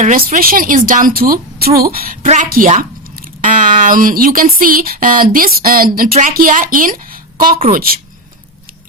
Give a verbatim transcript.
respiration is done to, through trachea. Um, you can see uh, this uh, trachea in cockroach.